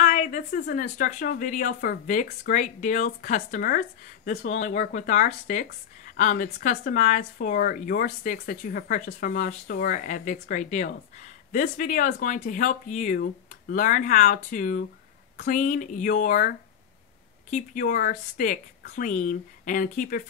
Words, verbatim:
Hi, this is an instructional video for Vicks Great Deals customers. This will only work with our sticks. Um, it's customized for your sticks that you have purchased from our store at Vicks Great Deals. This video is going to help you learn how to clean your, keep your stick clean and keep it